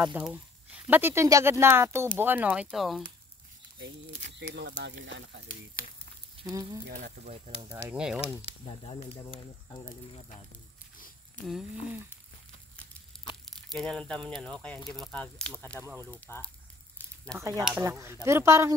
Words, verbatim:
daw. Ba't ito hindi agad na tubo? Ano ito? Eh, ito yung mga bagay na nakado dito. Mm-hmm. Yung natubo ito ng dahil. Ngayon, dadaan ang damo ngayon tanggal yung mga bagay. Mm-hmm. Ganyan ang damo niya, no? Kaya hindi makadamo ang lupa. Ah, kaya pala. Pero parang